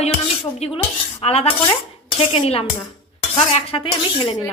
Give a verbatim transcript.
ওই জন্য আমি সবজিগুলো আলাদা করে ছেঁকে নিলাম না, সব একসাথে আমি ঢেলে নিলাম।